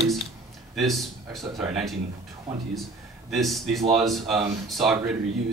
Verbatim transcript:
sixties, this, sorry, nineteen twenties, this, these laws um, saw greater use